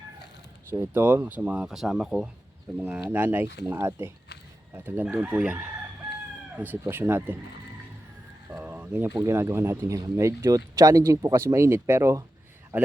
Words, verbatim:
So ito sa mga kasama ko, sa mga nanay, sa mga ate. At hanggang doon po yan ang sitwasyon natin. Uh, ganyan pong ginagawa natin ngayon. Medyo challenging po kasi mainit, pero